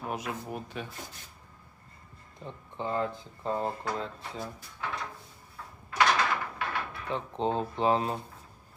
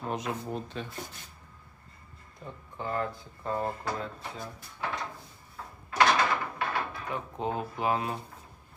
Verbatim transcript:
може бути. Така цікава колекція. Такого плану.